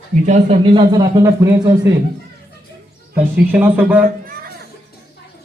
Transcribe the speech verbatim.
विचारसरणीला जर आपल्याला पुरेचं असेल तर शिक्षणासोबत